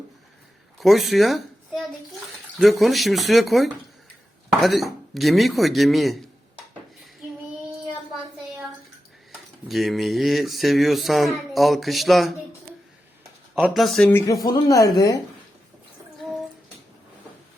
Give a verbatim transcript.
Koy suya. Suya dökeyim. Dök onu şimdi suya koy. Hadi gemiyi koy gemiyi. Gemiyi yapan seviyor. Gemiyi seviyorsan yani, alkışla. Atlas senin mikrofonun nerede? Bu.